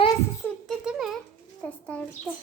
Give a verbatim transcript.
Burası bitti değil mi? Testler bitti.